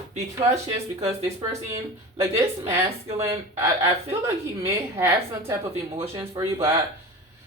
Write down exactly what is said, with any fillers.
because just because this person, like this masculine, I, I feel like he may have some type of emotions for you, but